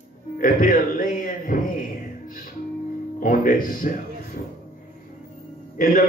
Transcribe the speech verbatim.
that they're laying hands on themselves. In the